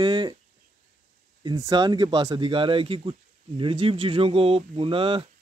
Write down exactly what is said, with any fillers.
इंसान के पास अधिकार है कि कुछ निर्जीव चीज़ों को पुनः